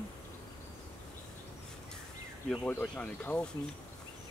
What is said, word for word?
Ihr wollt euch eine kaufen,